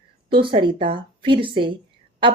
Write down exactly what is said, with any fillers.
तो सरिता फिर से